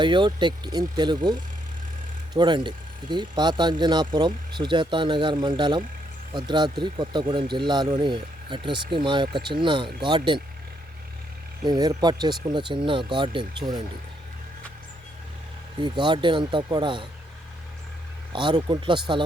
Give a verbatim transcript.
Biotech in Telugu చూడండి. ఇది పాతాంజనాపురం సుజాతానగర్ మండలం భద్రాద్రి కొత్తగూడెం జిల్లాలోని అడ్రస్కి మా యొక్క చిన్న గార్డెన్ మేము ఏర్పాటు చేసుకున్న చిన్న గార్డెన్ చూడండి. ఈ గార్డెన్ అంతా కూడా ఆరు కుంట్ల స్థలం.